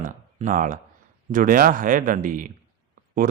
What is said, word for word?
ਨਾਲ ਜੁੜਿਆ ਹੈ ਡੰਡੀ।